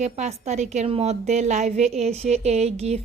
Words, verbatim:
পাঁচ তারিখের মধ্যে লাইভে এসে এই গিফট